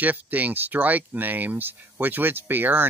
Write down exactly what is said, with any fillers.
shifting strike names, which would be earned